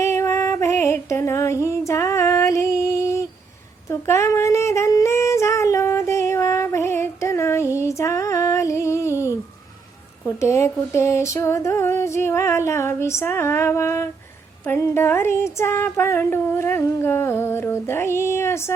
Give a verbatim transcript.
तेव्हा भेट नाही झाली, तुका म्हणे धन्य झालो देवा भेट नाही झाली. कुठे कुठे शोधू जीवाला विसावा, पंढरीचा पांडुरंग हृदयी असा